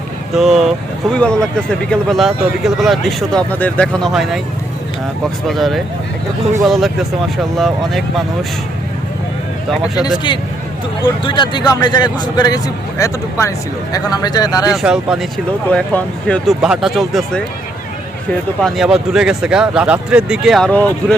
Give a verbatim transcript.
তো খুবই ভালো লাগতেছে বিকেলবেলা। তো বিকেলবেলার দৃশ্য তো আপনাদের দেখানো হয় নাই কক্সবাজারে, খুবই ভালো লাগতেছে মাশাআল্লাহ, অনেক মানুষ। তো আমার সাথে দুইটার দিকে আমরা এই জায়গায় গোসল করে গেছি, এতটুকু পানি ছিল, এখন আমরা এই জায়গায় দাঁড়ায় বিশাল পানি ছিল। তো এখন যেহেতু ভাটা চলতেছে সেহেতু পানি আবার দূরে গেছে গা, রাত্রের দিকে আরো দূরে